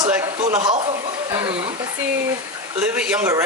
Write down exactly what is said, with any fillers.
Like two and a half? Mm-hmm. Kasi a little bit younger, right?